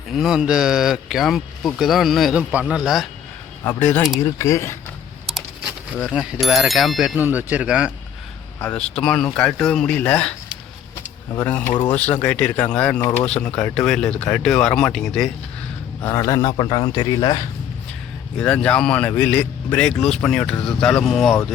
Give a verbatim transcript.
இன்னும் அந்த கேம்புக்கு தான் இன்னும் எதுவும் பண்ணலை, அப்படியே தான் இருக்குது. பாருங்க, இது வேறு கேம்ப் எடுத்துன்னு வந்து வச்சுருக்கேன். அதை சுத்தமாக இன்னும் கழட்டவே முடியல. பாருங்க, ஒரு ஓஸ் தான் கழட்டியிருக்காங்க, இன்னொரு ஓஸ் இன்னும் கழட்டவே இல்லை. இது கழட்டவே வரமாட்டேங்குது. அதனால் என்ன பண்ணுறாங்கன்னு தெரியல. இதுதான் ஜாமான வீலு, பிரேக் லூஸ் பண்ணி விட்டுறதுக்கால மூவ் ஆகுது.